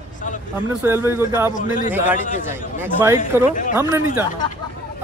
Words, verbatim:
हमने सोहेल भाई को क्या आप अपने लिए गाड़ी पे जाएंगे, बाइक करो, हमने नहीं जाना।